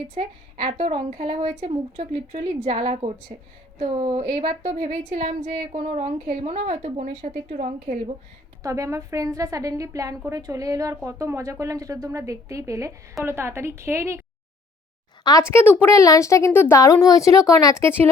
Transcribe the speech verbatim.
হয়েছে, এত রং খেলা হয়েছে, মুখ চোখ লিটারালি জ্বালা করছে। তো এইবার তো ভেবেইছিলাম যে কোনো রং খেলবো না, হয়তো বোনের সাথে একটু রং খেলবো, তবে আমার ফ্রেন্ডসরা সাডেনলি প্ল্যান করে চলে এলো আর কত মজা করলাম সেটা তোমরা দেখতেই পেলে। চলো তাড়াতাড়ি খেয়ে নিই। আজকে দুপুরের লাঞ্চটা কিন্তু দারুণ হয়েছিল, কারণ আজকে ছিল